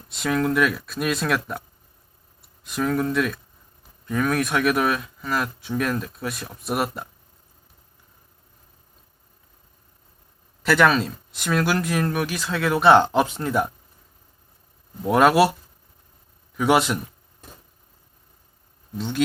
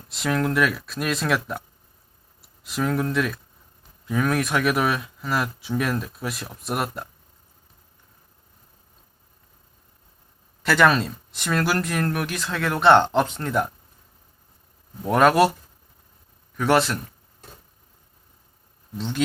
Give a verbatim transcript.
시민군들에게 큰일이 생겼다. 시민군들이 비밀무기 설계도를 하나 준비했는데 그것이 없어졌다. 대장님, 시민군 비밀무기 설계도가 없습니다. 뭐라고? 그것은 무기